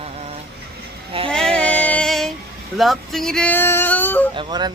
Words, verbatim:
Hey, love to you.